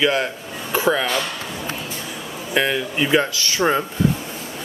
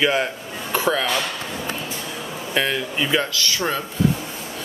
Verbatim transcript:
got crab, and you've got shrimp,